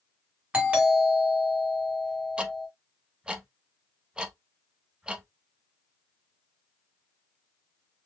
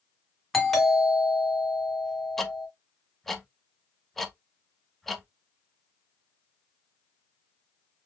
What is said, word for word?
(no speech)